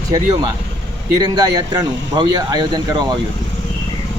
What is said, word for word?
શેરીઓમાં તિરંગા યાત્રાનું ભવ્ય આયોજન કરવામાં આવ્યું હતું।